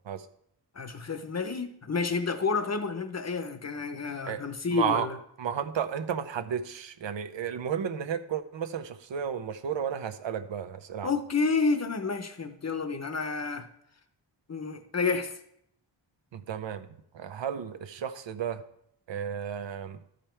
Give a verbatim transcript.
حصل. على شخصيه في دماغي ماشي، نبدا كوره طيب ولا نبدا ايه كان آه، إيه، تمثيل ما ولا؟ ما هو انت انت ما تحددش يعني، المهم ان هي تكون مثلا شخصيه مشهوره، وانا هسالك بقى اسئله عنها. اوكي تمام ماشي فهمت، يلا بينا انا. مم، انا جاهز. تمام. هل الشخص ده آم،